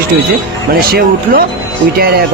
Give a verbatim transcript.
হয়েছে, মানে সে উঠলো উইটার